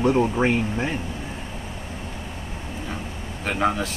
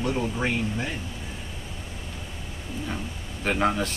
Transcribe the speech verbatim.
little green men. No, they're not necessarily.